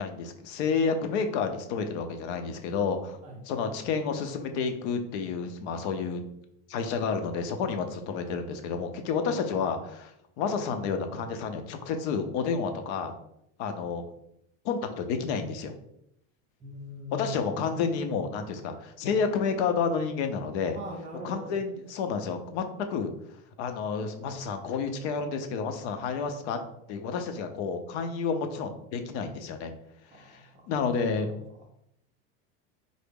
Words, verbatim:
ないんですけど、製薬メーカーに勤めてるわけじゃないんですけど、はい。その治験を進めていくっていう、まあそういう会社があるので、そこに今勤めてるんですけども、結局私たちは、マサさんのような患者さんには直接お電話とか、あの、コンタクトできないんですよ。うー私はもう完ん。全にもう、なんていうんですか、製薬メーカー側の人間なので、ああ、なもうるほど。完全に、そうなんですよ。全く、あの、マサさん、こういう知見あるんですけど、マサさん入れますかっていう、私たちがこう、勧誘はもちろんできないんですよね。はあ、はあ、なので、なるほど。